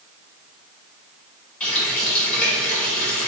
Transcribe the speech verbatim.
(no speech)